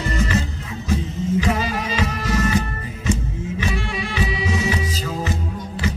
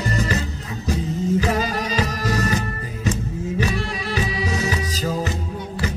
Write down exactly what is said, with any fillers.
(no speech)